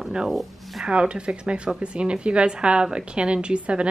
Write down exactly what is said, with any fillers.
don't know how to fix my focusing. If you guys have a Canon G seven